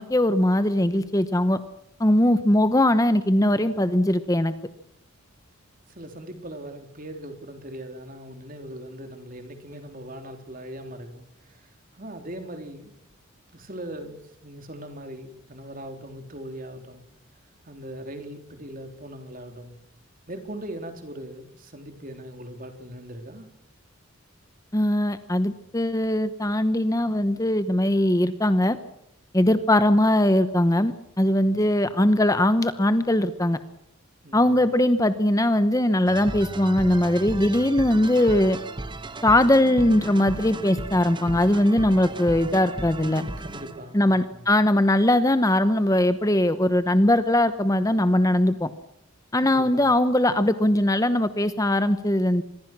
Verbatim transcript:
நமக்கே ஒரு மாதிரி நெகிழ்ச்சியாச்சு. அவங்க அவங்க மு முகம் ஆனா எனக்கு இன்ன வரையும் பதிஞ்சிருக்கு எனக்கு. சில சந்திப்புல வர பெயர்கள் கூட தெரியாது. ஆனா, அவங்க நினைவுகள் வந்து நம்மள என்னைக்குமே நம்ம வாழ்நாள் ஃபுல்லா அழியாம இருக்கும். ஆனா, அதே மாரி சில நீங்க சொன்ன மாரி கணவராகட்டும், தோழியாகட்டும், அந்த ரயில் பெட்டியில போனவங்களாகட்டும், மேற்கொண்டு ஏதனாச்சும் ஒரு சந்திப்பு எதனா உங்களுக்கு வாழ்க்கையில நடந்திருக்கா? அ அதுக்கு தாண்டினா வந்து இந்த மாரி இருக்காங்க. எதிர்பாராம இருக்காங்க. அது வந்து ஆண்கள் ஆங்க ஆண்கள் இருக்காங்க. அவங்க ம். எப்படின்னு பார்த்தீங்கன்னா வந்து நல்லா தான் பேசுவாங்க அந்த மாதிரி. திடீர்னு வந்து காதல்ன்ற மாதிரி பேச ஆரம்பிப்பாங்க. அது வந்து நம்மளுக்கு இதா இருக்காதுல்ல. கண்டிப்பா. நம்ம ஆ நம்ம நல்லா தான் நார்மலா நம்ம எப்படி ஒரு நண்பர்களா இருக்க மாரி தான் நம்ம நடந்துப்போம். ஆனா வந்து கண்டிப்பா. அவங்கள அப்படி கொஞ்சம் நல்லா நம்ம பேச ஆரம்பிச்சதுலருந்து